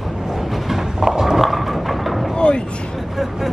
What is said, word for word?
Oj!